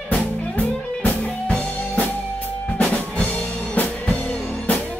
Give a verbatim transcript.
(no speech)